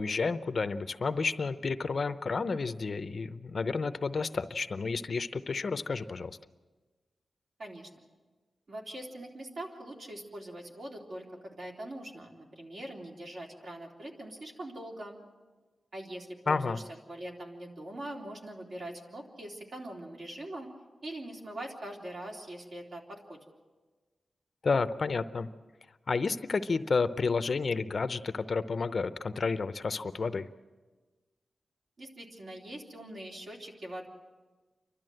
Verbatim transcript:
Уезжаем куда-нибудь, мы обычно перекрываем краны везде, и, наверное, этого достаточно. Но если есть что-то еще, расскажи, пожалуйста. Конечно. В общественных местах лучше использовать воду только когда это нужно. Например, не держать кран открытым слишком долго. А если Ага, пользуешься туалетом не дома, можно выбирать кнопки с экономным режимом или не смывать каждый раз, если это подходит. так, понятно. А есть ли какие-то приложения или гаджеты, которые помогают контролировать расход воды? Действительно, есть умные счетчики воды